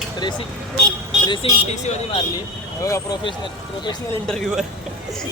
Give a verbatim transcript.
Dressing dressing T सीवाली मारली बघा. Professional professional interviewer